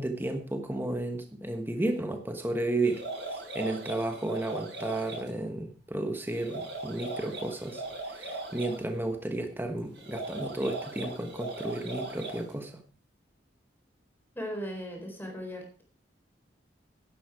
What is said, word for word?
de tiempo como en, en vivir nomás, pues sobrevivir en el trabajo, en aguantar, en producir micro cosas, mientras me gustaría estar gastando todo este tiempo en construir mi propia cosa. Pero de desarrollarte.